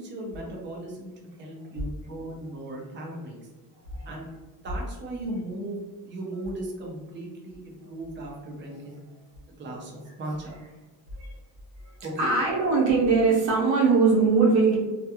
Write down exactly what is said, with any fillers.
your metabolism to help you burn more calories. And that's why you move your mood is completely improved after drinking a glass of matcha. Okay? I don't think there is someone whose mood will